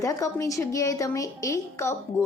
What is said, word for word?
અડધા કપની જગ્યાએ તમે એક કપ ગોળ